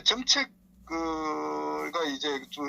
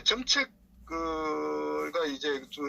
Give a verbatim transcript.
정책 그가 이제